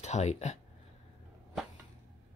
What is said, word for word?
tight.